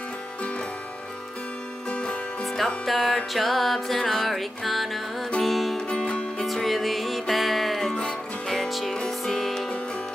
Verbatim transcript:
Stopped our jobs and our economy. It's really bad, can't you see?